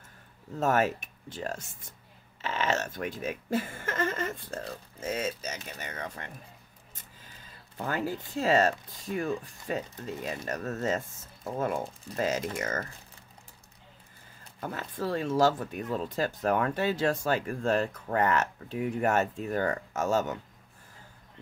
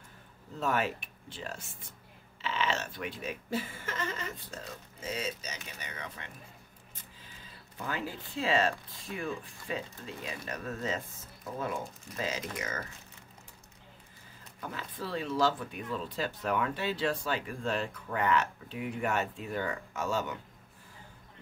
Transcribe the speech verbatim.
like, just, ah, that's way too big. So, eh, back in there, girlfriend. Find a tip to fit the end of this little bed here. I'm absolutely in love with these little tips, though. Aren't they just like the crap? Dude, you guys, these are, I love them.